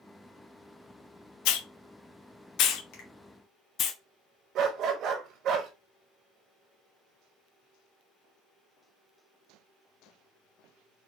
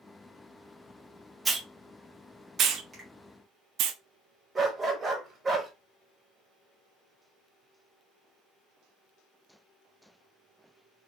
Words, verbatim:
(no speech)